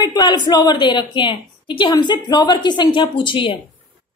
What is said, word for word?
Twelve flower they रखे हैं, ठीक है, हमसे फ्लावर की संख्या पूछी है।